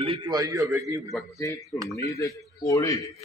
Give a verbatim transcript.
ਦਿੱਲੀ ਤੋਂ ਆਈ ਹੋਵੇਗੀ ਬੱਕੇ ਧੁੰਨੀ ਦੇ ਕੋਲੇ